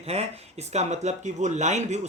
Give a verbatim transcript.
हैं, इसका मतलब कि वो लाइन भी